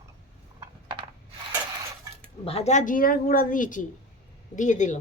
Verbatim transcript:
ভাজা জিরার গুঁড়া দিয়েছি, দিয়ে দিলাম।